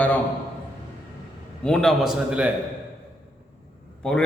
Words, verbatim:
மூன்றாம் வசனத்தில்